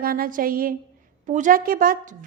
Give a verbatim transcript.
लगाना चाहिए। पूजा के बाद